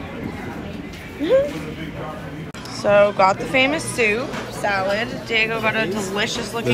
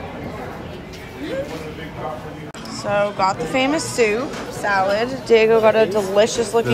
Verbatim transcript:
So got the famous soup salad. Diego got a delicious looking